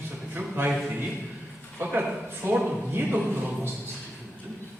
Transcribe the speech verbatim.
İşte çok gayet iyi. Fakat sordum, niye doktor olmasını istiyorsun?